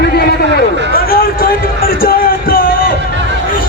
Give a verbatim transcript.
আমার